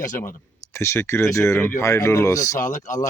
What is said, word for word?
Yaşamadım. Teşekkür, Teşekkür ediyorum. ediyorum. Hayırlı olsun. Sağlık. Allah